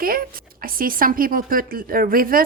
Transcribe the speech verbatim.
it. I see some people put a rivet